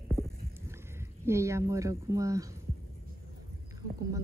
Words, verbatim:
E aí, amor, alguma... alguma